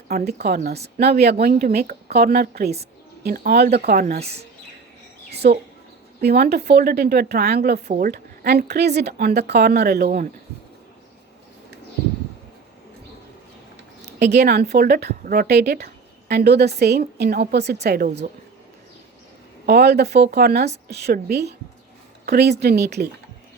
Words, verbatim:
on the corners. Now we are going to make corner crease in all the corners. So we want to fold it into a triangular fold and crease it on the corner alone. Again unfold it, rotate it, and do the same in opposite side also. All the four corners should be creased neatly.